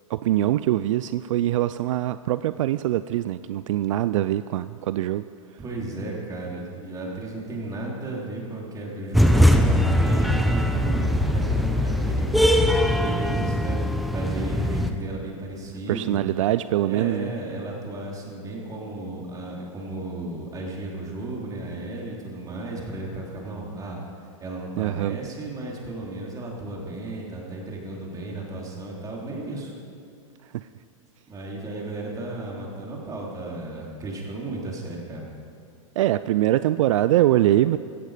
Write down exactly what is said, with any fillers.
a opinião que eu vi, assim, foi em relação à própria aparência da atriz, né? Que não tem nada a ver com a, com a do jogo. Pois é, cara. A atriz não tem nada a ver com a que é do jogo. Personalidade, pelo menos. É, né? Ela atuasse bem como, a, como agia no jogo, né? A Ellie e tudo mais, pra, pra ficar, não, ah, ela não aparece, uhum. mas pelo menos ela atua bem, tá, tá entregando bem na atuação e tal, bem isso. Aí a galera tá matando a pau, tá criticando muito a série, cara. É, a primeira temporada eu olhei,